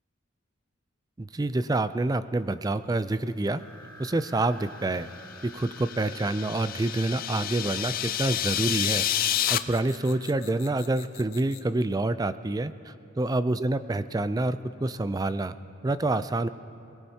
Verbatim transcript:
जी, जैसे आपने ना अपने बदलाव का ज़िक्र किया, उससे साफ दिखता है कि खुद को पहचानना और धीरे-धीरे ना आगे बढ़ना कितना ज़रूरी है। और पुरानी सोच या डर ना अगर फिर भी कभी लौट आती है, तो अब उसे ना पहचानना और खुद को सँभालना थोड़ा तो आसान